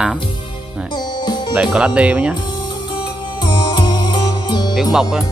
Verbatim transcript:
tám để có lát D với nhá tiếng bọc ấy.